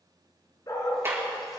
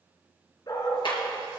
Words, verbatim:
(no speech)